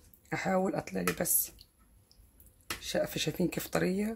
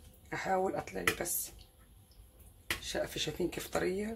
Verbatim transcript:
احاول اطلع لي بس شايفين كيف طريه.